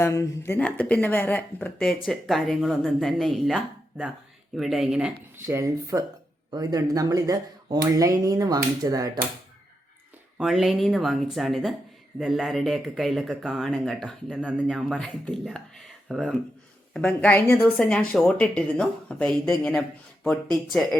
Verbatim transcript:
ഇതിനകത്ത് പിന്നെ വേറെ പ്രത്യേകിച്ച് കാര്യങ്ങളൊന്നും തന്നെ ഇല്ല. ഇതാ ഇവിടെ ഇങ്ങനെ ഷെൽഫ് ഇതുണ്ട്. നമ്മളിത് ഓൺലൈനിൽ നിന്ന് വാങ്ങിച്ചതാണ് കേട്ടോ, ഓൺലൈനിൽ നിന്ന് വാങ്ങിച്ചതാണിത്. ഇതെല്ലാവരുടെയൊക്കെ കയ്യിലൊക്കെ കാണും കേട്ടോ, ഇല്ലെന്നൊന്നും ഞാൻ പറയത്തില്ല. അപ്പം അപ്പം കഴിഞ്ഞ ദിവസം ഞാൻ ഷോർട്ട് ഇട്ടിരുന്നു. അപ്പം ഇതിങ്ങനെ പൊട്ടിച്ച്